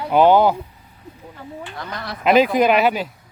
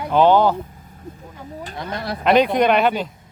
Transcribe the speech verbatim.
อ๋ออันนี้คืออะไรครับนี่